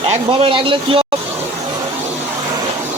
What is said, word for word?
একভাবে রাখলে কি হবে?